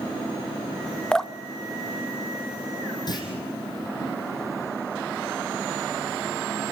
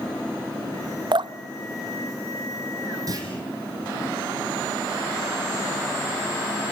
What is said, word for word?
(no speech)